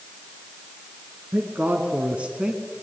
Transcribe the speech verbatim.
Thank God for a steak.